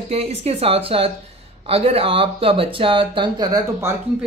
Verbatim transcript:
इसके साथ साथ अगर आपका बच्चा तंग कर रहा है तो पार्किंग पे